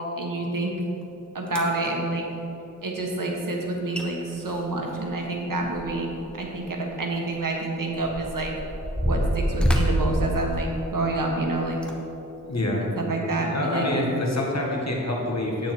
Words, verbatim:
and you think about it and like it just like sits with me like so much. And I think that movie, I think out of anything that I can think of is like what sticks with me the most as I'm like growing up, you know, like Yeah. and stuff like that. I And I mean, like sometimes you can't help the way you feel